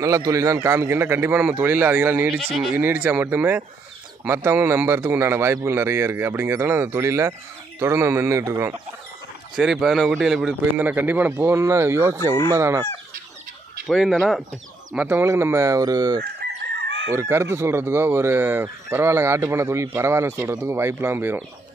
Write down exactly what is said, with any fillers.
நல்ல தொழில் தான் காமிக்கின்ற. கண்டிப்பாக நம்ம தொழிலில் அதிகமாக நீடிச்சு நீடித்தா மட்டுமே மற்றவங்க நம்புறதுக்கு உண்டான வாய்ப்புகள் நிறைய இருக்குது. அப்படிங்கிறதுனால அந்த தொழிலில் தொடர்ந்து நம்ம நின்றுக்கிட்டு இருக்கிறோம். சரி பதினோரு குட்டிகள் இப்படி போயிருந்தேன்னா கண்டிப்பாக நான் போகணுன்னா யோசித்தேன். உண்மைதானா போயிருந்தேன்னா மற்றவங்களுக்கு நம்ம ஒரு ஒரு கருத்து சொல்கிறதுக்கோ ஒரு பரவாயில்ல ஆட்டு பண்ண தொழில் பரவாயில்லன்னு சொல்கிறதுக்கும் வாய்ப்புலாம் போயிடும்.